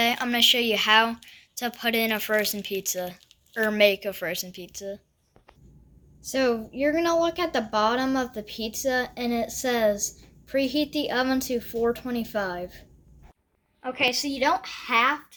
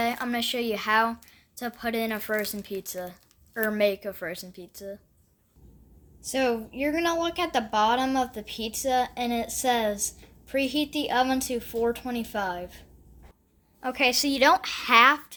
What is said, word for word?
I'm going to show you how to put in a frozen pizza, or make a frozen pizza. So you're going to look at the bottom of the pizza and it says preheat the oven to four twenty-five. Okay, so you don't have